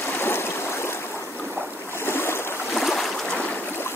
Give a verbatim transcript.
(no speech)